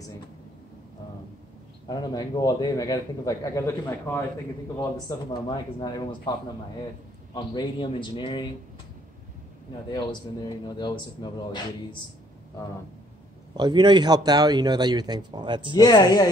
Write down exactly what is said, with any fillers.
Um, I don't know, man, I can go all day, man. I gotta think of like, I gotta look at my car, I think, think of all this stuff in my mind, because now everyone's popping up in my head. Um, radium engineering, you know, they always been there, you know, they always hook me up with all the goodies. Um, well, if you know you helped out, you know that you're thankful. That's, yeah, that's yeah.